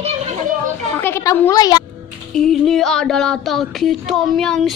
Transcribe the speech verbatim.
Oke, kita mulai ya. Ini adalah taki tom yang